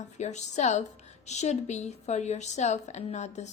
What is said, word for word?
of yourself should be for yourself and not the